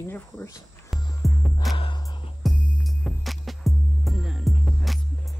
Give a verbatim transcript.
Of course. And then